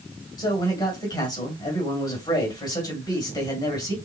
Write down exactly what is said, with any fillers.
So when it got to the castle, everyone was afraid, for such a beast they had never seen.